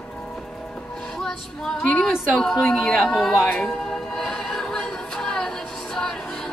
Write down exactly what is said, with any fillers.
Jeannie was so clingy that whole live.